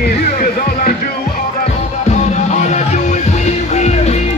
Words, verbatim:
Cause all I do, all I, all I, all I, all I do is win, win, win.